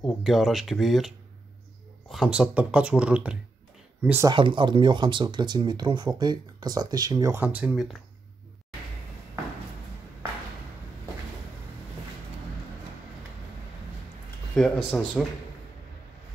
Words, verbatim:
وجراج كبير وخمسة طبقات والروتري. مساحة الأرض مية وخمسة وثلاثين متر وفوقي كتعطي شي مية وخمسين متر. فيها اسانسور